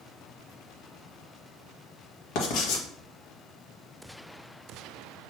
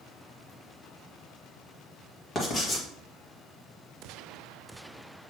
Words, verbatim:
(no speech)